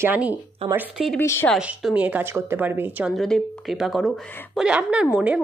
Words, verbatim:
জানি আমার স্থির বিশ্বাস তুমি এ কাজ করতে পারবে, চন্দ্রদেব কৃপা করো বলে আপনার মনের